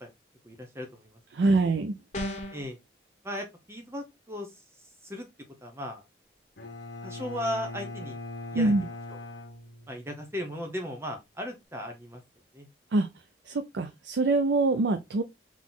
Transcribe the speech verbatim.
ぱ、結構いらっしゃると思いますけども。はい。ええ。まあ、やっぱフィードバックをするっていうことは、まあ、多少は相手に嫌な気持ちを、うん。まあ、抱かせるものでも、まあ、あるっちゃありますよね。あ、そっか。それを、まあ、と